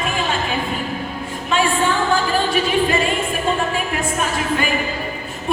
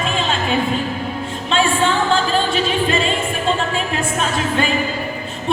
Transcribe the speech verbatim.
quem ela quer vir. Mas há uma grande diferença quando a tempestade vem.